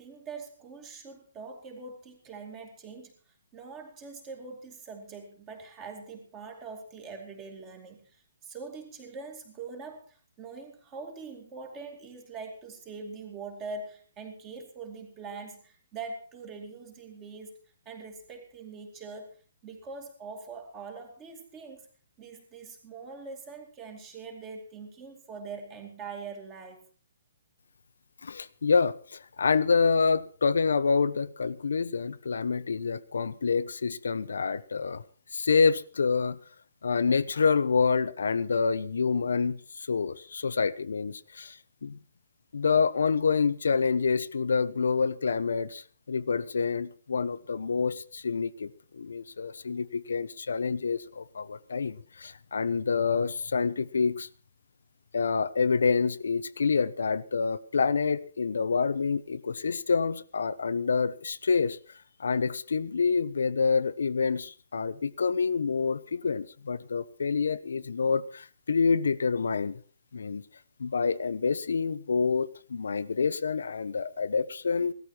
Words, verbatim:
think that schools should talk about the climate change not just about the subject but as the part of the everyday learning, so the children's grown up knowing how the important is like to save the water and care for the plants, that to reduce the waste and respect the nature. Because of all of these things, this this small lesson can share their thinking for their entire life. Yeah, and the talking about the calculation, climate is a complex system that uh, shapes the uh, natural world and the human source society. Means the ongoing challenges to the global climates represent one of the most significant, means, uh, significant challenges of our time, and the scientific uh, evidence is clear that the planet in the warming ecosystems are under stress and extremely weather events are becoming more frequent, but the failure is not predetermined, means by embracing both migration and the adaptation.